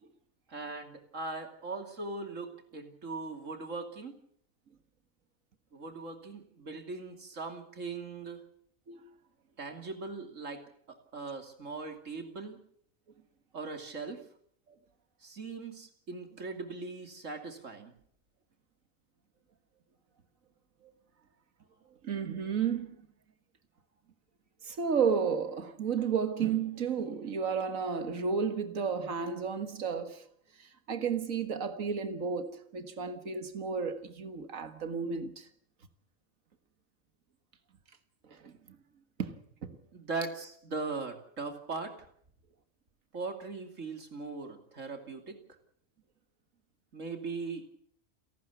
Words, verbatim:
And I also looked into woodworking, woodworking, building something tangible like a, a small table or a shelf seems incredibly satisfying. Mm-hmm. So, woodworking too. You are on a roll with the hands on stuff. I can see the appeal in both. Which one feels more you at the moment? That's the tough part. Pottery feels more therapeutic. Maybe